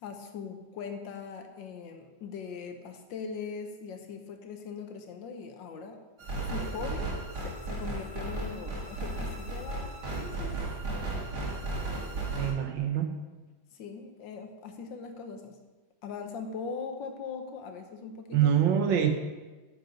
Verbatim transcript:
a su cuenta eh, de pasteles y así fue creciendo, creciendo y ahora su hobby se, se convirtió en algo. Me imagino. Sí, eh, así son las cosas. Avanzan poco a poco, a veces un poquito. No, de,